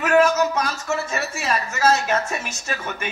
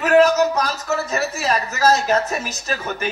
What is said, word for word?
বিভিন্ন রকম পাঁচ করে ঝেড়েছি, এক জায়গায় গেছে মিস্টেক হতেই